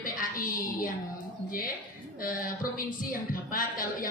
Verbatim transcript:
T A I yang J, uh, provinsi yang dapat, kalau yang